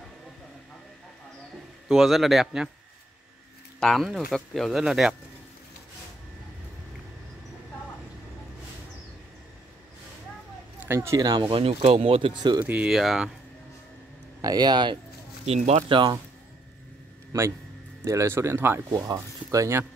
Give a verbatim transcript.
Tua rất là đẹp nhá. Tán rồi các kiểu rất là đẹp. Anh chị nào mà có nhu cầu mua thực sự thì uh, hãy uh, inbox cho mình để lấy số điện thoại của chủ cây nhé.